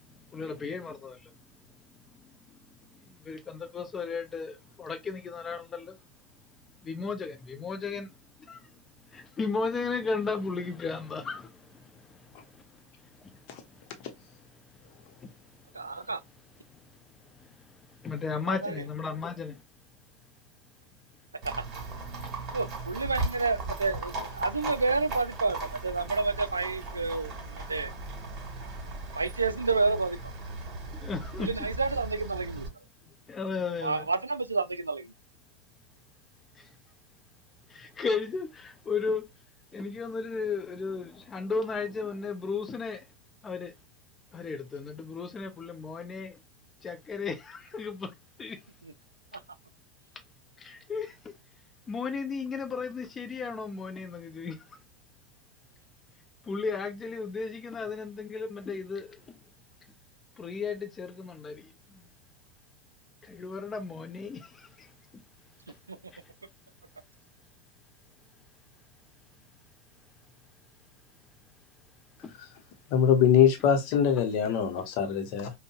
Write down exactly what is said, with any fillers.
പുള്ളിയുടെ പേര് മറന്നതല്ല, ഇവര് പെന്തക്കോസ്തുകാരായിട്ട് ഉടക്കി നിൽക്കുന്ന ഒരാളുണ്ടല്ലോ, വിമോചകൻ. വിമോചകൻ വിമോചകനെ കണ്ടാ പുള്ളിക്ക് ഭ്രാന്താ. മറ്റേ അമ്മാച്ചനെ, നമ്മുടെ അമ്മാച്ചനെ കഴിഞ്ഞ ഒരു എനിക്ക് തോന്നുന്നൊരു ഒരു രണ്ടു മൂന്നാഴ്ച മുന്നേ ബ്രൂസിനെ അവര് അവരെടുത്തു. എന്നിട്ട് ബ്രൂസിനെ പുള്ളി മോനെ ചക്കരെ മോനെ നീ ഇങ്ങനെ പറയുന്നത് ശരിയാണോ മോനെ എന്നൊക്കെ ചോദിക്കും. പുള്ളി ആക്ച്വലി ഉദ്ദേശിക്കുന്ന അതിനെന്തെങ്കിലും മറ്റേ ഇത് ഫ്രീ ആയിട്ട് ചേർക്കുന്നുണ്ടായിരിക്കും. കഴിവരുടെ മോനെ. നമ്മുടെ ബിനീഷ് ബാസ്റ്റിന്റെ കല്യാണമാണോ സാറിച്ച?